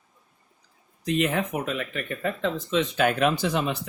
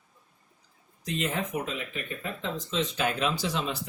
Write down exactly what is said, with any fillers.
तो ये है फोटो इलेक्ट्रिक इफेक्ट। अब इसको इस डायग्राम से समझते